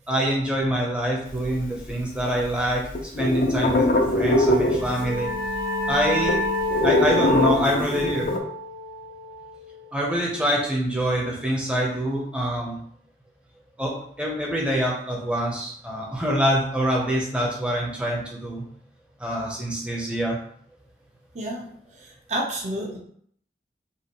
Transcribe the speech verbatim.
I enjoy my life doing the things that I like, spending time with my friends and my family. I, I, I don't know. I really, I really try to enjoy the things I do. Um, oh, ev- every day at, at once, uh, or, at, or at least that's what I'm trying to do uh, since this year. Yeah, absolutely.